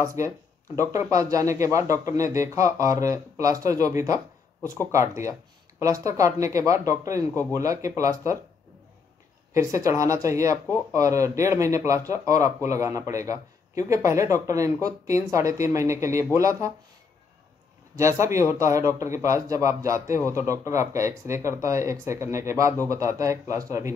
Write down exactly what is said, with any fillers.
पास गए। डॉक्टर पास जाने के बाद डॉक्टर ने देखा और प्लास्टर जो भी था उसको काट दिया। प्लास्टर काटने के बाद डॉक्टर इनको बोला कि प्लास्टर फिर से चढ़ाना चाहिए आपको और डेढ़ महीने प्लास्टर और आपको लगाना पड़ेगा, क्योंकि पहले डॉक्टर ने इनको तीन साढ़े तीन महीने के लिए बोला था। जैसा भी होता है डॉक्टर के पास जब आप जाते हो तो डॉक्टर आपका एक्सरे करता है, एक्सरे करने के बाद वो बताता है कि प्लास्टर अभी